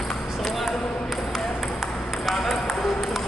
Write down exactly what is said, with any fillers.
So, ano mo kita kaya? Kanan,